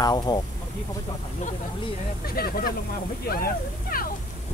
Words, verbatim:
ดาวหกบางทีเขาไปจอดถ่ายรูปด้วยนะเขารีนะเนี่ยเดี๋ยวเขาเดินลงมาผมไม่เกี่ยวนะ